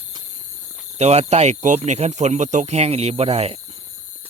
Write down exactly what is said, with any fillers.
แต่ว่าใต้กบนี่คันฝนบ่ตกแห้งอีหลีบ่ได้